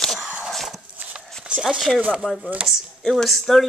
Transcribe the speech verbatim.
See, I care about my books. It was thirty